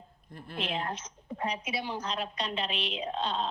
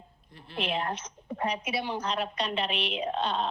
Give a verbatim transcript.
Ya, saya tidak mengharapkan dari uh,